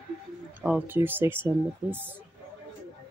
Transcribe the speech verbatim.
olti yuz sakson dokuz